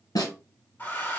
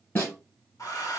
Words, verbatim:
(no speech)